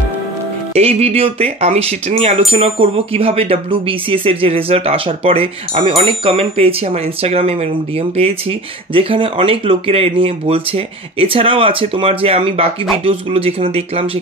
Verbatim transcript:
এই ভিডিওতে আমি সেটা নিয়ে আলোচনা করব কিভাবে ডব্লিউবিসিএস এর যে রেজাল্ট আসার পরে আমি অনেক কমেন্ট পেয়েছি আমার ইনস্টাগ্রামে এবং ডিএম পেয়েছি, যেখানে অনেক লোকেরা এ নিয়ে বলছে। এছাড়াও আছে তোমার যে আমি বাকি ভিডিওসগুলো যেখানে দেখলাম